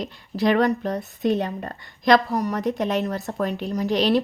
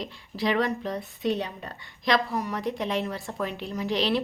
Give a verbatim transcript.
Z one plus C lambda ह्या फॉर्ममध्ये त्या लाईनवरचा पॉईंट येईल. म्हणजे एनी